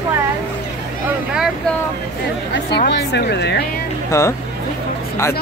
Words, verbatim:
flags of America. And I see one over there. Huh? I